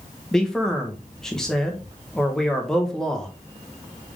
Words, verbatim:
"Be firm," she said, "or we are both law."